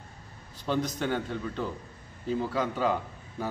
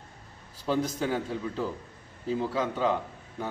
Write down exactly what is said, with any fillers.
ಸ್ಪಂದಿಸ್ತೇನೆ ಅಂತ ಹೇಳಿಬಿಟ್ಟು ಈ ಮುಖಾಂತರ